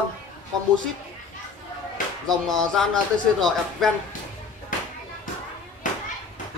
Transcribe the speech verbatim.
composite dòng uh, gian tê xê rờ Advance.